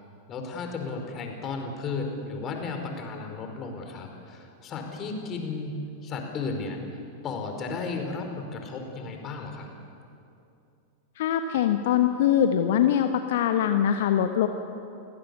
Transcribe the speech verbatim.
แล้วถ้าจำนวนแพลงก์ตอนพืชหรือว่าแนวปะการังลดลงอะครับสัตว์ที่กินสัตว์อื่นเนี่ยต่อจะได้รับผลกระทบยังไงบ้างเหรอครับถ้าแพลงก์ตอนพืชหรือว่าแนวปะการังนะคะลดลง